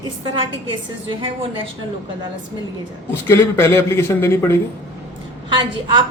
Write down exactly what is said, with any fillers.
इस तरह के केसेस जो है वो नेशनल लोक अदालत में लिए जाते हैं। उसके लिए भी पहले एप्लीकेशन देनी पड़ेगी? हाँ जी, आप